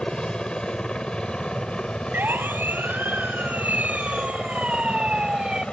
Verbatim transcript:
(no speech)